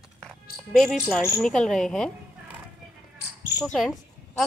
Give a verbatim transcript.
Baby plant निकल रहे हैं। तो फ्रेंड्स